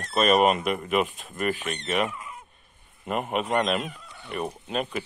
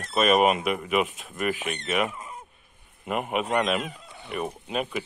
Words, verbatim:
Kaja van, de, de azt bőséggel. Na, az már nem. Jó, nem köt